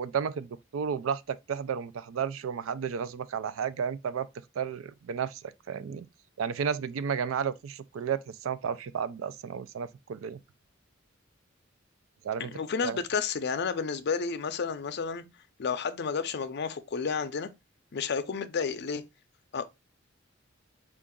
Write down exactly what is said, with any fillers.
قدامك الدكتور وبراحتك تحضر وما تحضرش ومحدش غصبك على حاجة، انت بقى بتختار بنفسك، فاهمني؟ يعني في ناس بتجيب مجاميع عالية وتخش الكلية تحسها ما تعرفش تعدي أصلا أول سنة في الكلية. مش عارف انت وفي ناس بتتكلم. بتكسل. يعني انا بالنسبه لي مثلا مثلا لو حد ما جابش مجموع في الكليه عندنا مش هيكون متضايق ليه؟